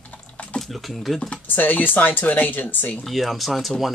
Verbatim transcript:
Looking good. So are you signed to an agency? Yeah, I'm signed to one